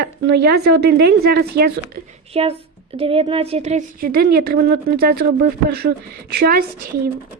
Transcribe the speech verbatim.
Ну я за один день, зараз я зараз дев'ятнадцять тридцять один, я три минути назад зробив першу часть і